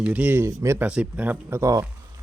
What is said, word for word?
อยู่ที่เมตรแปดสิบนะครับแล้วก็